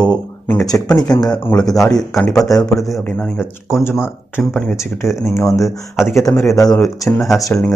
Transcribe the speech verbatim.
So நீங்கள் check பண்ணிக்கோங்க. உங்களுக்கு தாடி கண்டிப்பாக தேவைப்படுது அப்படின்னா நீங்கள் கொஞ்சமாக ட்ரிம் பண்ணி வச்சுக்கிட்டு நீங்கள் வந்து அதுக்கேற்ற மாதிரி ஏதாவது ஒரு சின்ன ஹேர் ஸ்டைல் நீங்கள்